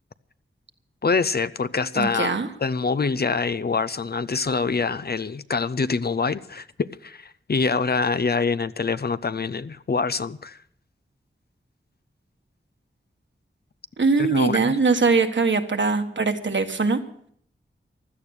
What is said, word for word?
Puede ser, porque hasta, Ya. hasta en móvil ya hay Warzone. Antes solo había el Call of Duty Mobile y ahora ya hay en el teléfono también el Warzone. Mm, Pero mira, bueno, no sabía que había para, para el teléfono.